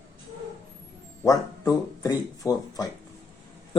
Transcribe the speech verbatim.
One, two, three, four, five.